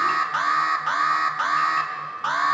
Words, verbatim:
(no speech)